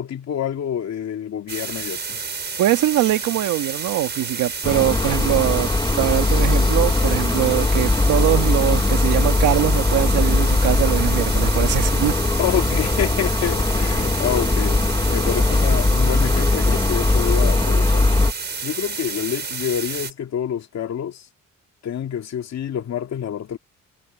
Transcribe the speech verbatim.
tipo algo eh, del gobierno y así. Puede ser una ley como de gobierno o física, pero por ejemplo, para darte un ejemplo, por ejemplo, que todos los que se llaman Carlos no pueden salir de su casa los miércoles, por así decirlo. Ok. Ok. Yo creo que la ley que llegaría es que todos los Carlos tengan que sí o sí los martes lavarte